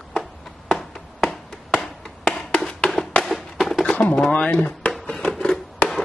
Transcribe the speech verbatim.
Come on.